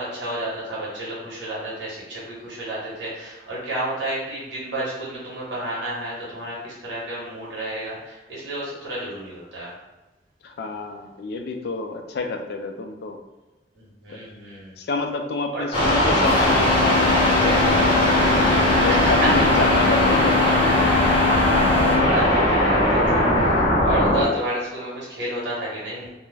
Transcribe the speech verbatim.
अच्छा हो जाता था, बच्चे लोग खुश हो जाते थे, शिक्षक भी खुश हो जाते थे। और क्या होता है कि दिन भर स्कूल में तुम्हें पढ़ाना है तो तुम्हारा किस तरह का मूड रहेगा, इसलिए वो सब थोड़ा ज़रूरी होता है। हाँ, ये भी तो अच्छा करते थे तुम तो। तो हुँ, हुँ। इसका मतलब तुम और अपने स्कूल के समय में पढ़ाई करना नहीं चाहता था तुम? हाँ? और बताओ तुम्हारे स्कूल में कुछ खेल होता था कि नहीं?